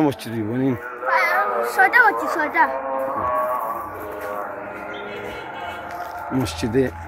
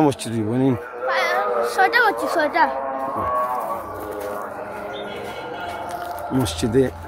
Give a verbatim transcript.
বসছি তুই বনি ছয়টা বসছি ছয়টা মসজিদে